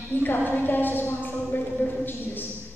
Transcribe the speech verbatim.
You got three guys just want to celebrate the birth of Jesus.